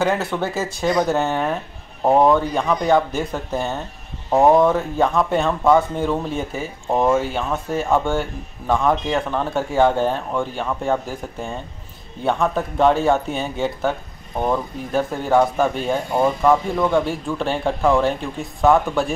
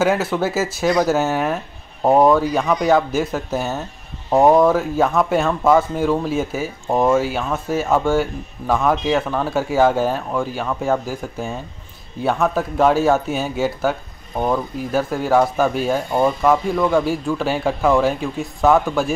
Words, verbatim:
Friend सुबह के छः बज रहे हैं और यहाँ पे आप देख सकते हैं, और यहाँ पे हम पास में रूम लिए थे और यहाँ से अब नहा के स्नान करके आ गए हैं। और यहाँ पे आप देख सकते हैं यहाँ तक गाड़ी आती है गेट तक, और इधर से भी रास्ता भी है, और काफ़ी लोग अभी जुट रहे हैं, इकट्ठा हो रहे हैं, क्योंकि सात बजे